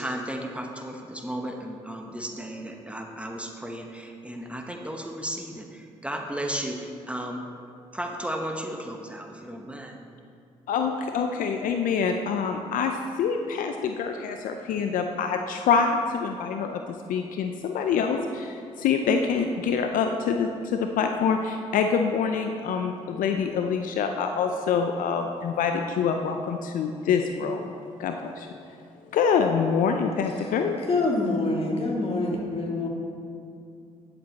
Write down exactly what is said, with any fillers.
time. Thank you, Prophet Tory, for this moment and um, this day that I, I was praying. And I thank those who received it. God bless you. Um, Prophet Tory, I want you to close out, if you don't mind. Okay, okay, amen. Um, I see Pastor Gert has her hand up. I tried to invite her up to speak. Can somebody else see if they can get her up to the to the platform? And good morning, um, Lady Alicia. I also uh, invited you up. Welcome to this room. God bless you. Good morning, Pastor Gert. Good morning. Good morning.